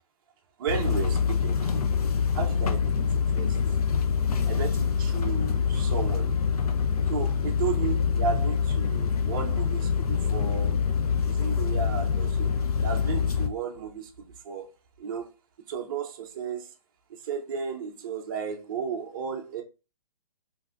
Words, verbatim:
When we were speaking, how did I meet first? I met through someone. So he told me he had been to one movie school before. He's in Korea also. He has been to one movie school before. You know, it was not success. He said then it was like, oh, all